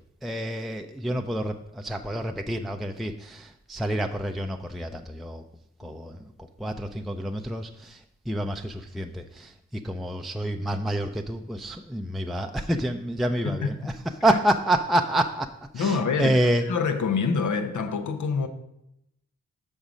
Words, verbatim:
Eh, yo no puedo, o sea, puedo repetir, ¿no? Quiero decir, salir a correr yo no corría tanto. Yo con, con cuatro o cinco kilómetros iba más que suficiente. Y como soy más mayor que tú, pues me iba, ya, ya me iba bien. No, a ver, eh, lo recomiendo. A ver, tampoco como